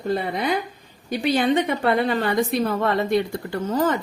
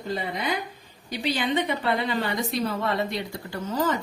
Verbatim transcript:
உள்ளார இப்போ எந்த கப்பால நம்ம அரிசி மாவு அளந்து எடுத்துக்கிட்டோமோ